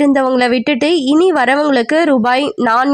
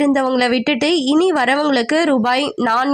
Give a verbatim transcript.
இருந்தவங்களை விட்டுட்டு இனி வரவங்களுக்கு ரூபாய் நான்கு